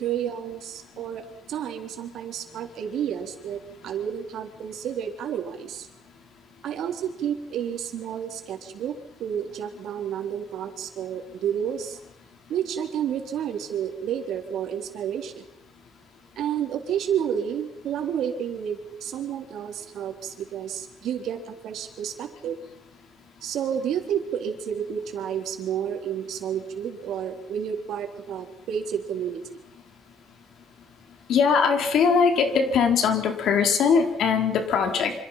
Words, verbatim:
Curios or time sometimes spark ideas that I wouldn't have considered otherwise. I also keep a small sketchbook to jot down random thoughts or doodles, which I can return to later for inspiration. And occasionally, collaborating with someone else helps because you get a fresh perspective. So, do you think creativity thrives more in solitude or when you're part of a creative community? Yeah, I feel like it depends on the person and the project.